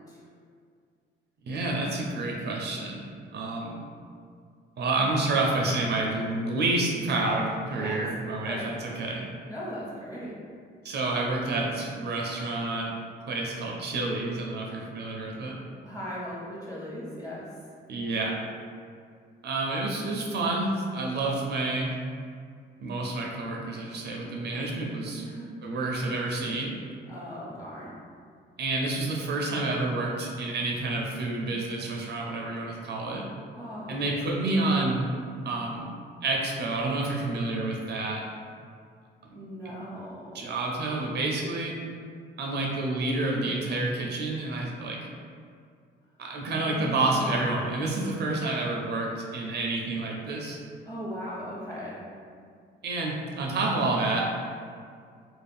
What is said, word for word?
Yeah, that's a great question. Um, well, I'm gonna start off by saying my l- least proud career Yes. moment, if that's okay. So I worked at this restaurant place called Chili's. I don't know if you're familiar with it. Yeah. Um, it was it was fun. I loved my most of my coworkers, I should say, but the management was the worst I've ever seen. And this was the first time I ever worked in any kind of food business, restaurant, whatever you want to call it. And they put me on um, Expo. I don't know if you're familiar with that um, job title, but basically, I'm like the leader of the entire kitchen, and I like I'm kind of like the boss of everyone. And this is the first time I ever worked in anything like this. And on top of all that,